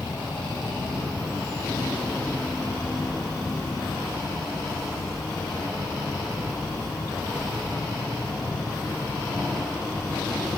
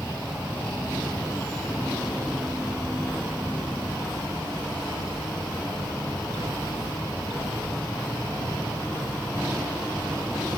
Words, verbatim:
(no speech)